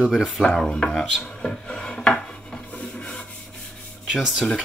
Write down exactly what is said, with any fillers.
little bit of flour on that. Just a little